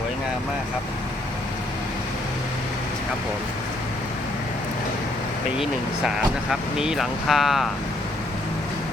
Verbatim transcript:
สวยงามมากครับครับผมปีหนึ่งสามนะครับมีหลังคา